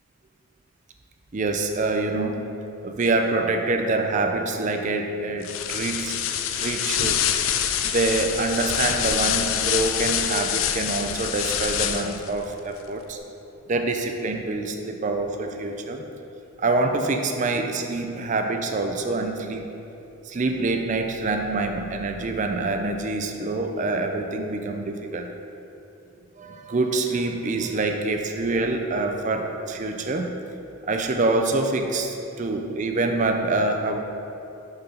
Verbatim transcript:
Yes, uh, you know, we are protected their habits like a, a treats treat should. They understand the one broken habit can also destroy the month of efforts. Their discipline builds the powerful future. I want to fix my sleep habits also and sleep sleep late nights run my energy. When energy is low, uh, everything become difficult. Good sleep is like a fuel uh, for future. I should also fix to even one uh, how